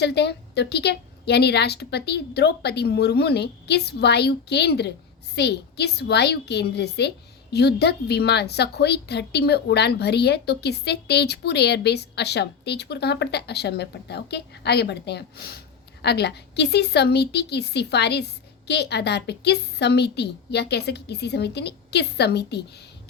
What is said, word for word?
चलते हैं तो ठीक है, यानी राष्ट्रपति द्रौपदी मुर्मू ने किस वायु केंद्र से किस वायु केंद्र से युद्धक विमान सखोई थर्टी में उड़ान भरी है, तो किससे? तेजपुर एयरबेस असम। तेजपुर कहाँ पड़ता है? असम में पड़ता है। ओके, आगे बढ़ते हैं। अगला, किसी समिति की सिफारिश के आधार पर, किस समिति या कह सके किसी समिति ने किस समिति